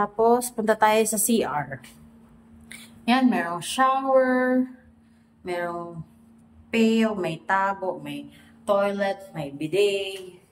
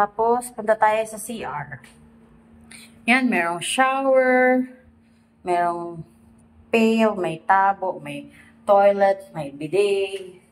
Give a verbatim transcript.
Tapos, punta tayo sa C R. Yan, merong shower, merong pail, may tabo, may toilet, may bidet.